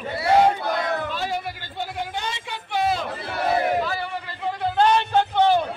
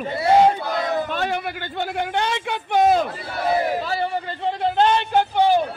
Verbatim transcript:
మాయ వెంకటేశ్వర గారి నాయకత్వం.